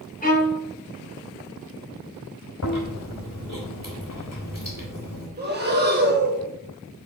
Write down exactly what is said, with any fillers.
(no speech)